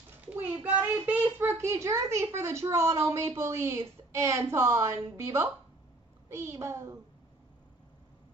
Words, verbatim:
We've got a base rookie jersey for the Toronto Maple Leafs, Anton Bibeau. Bibeau.